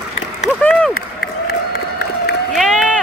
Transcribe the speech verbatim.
Woohoo!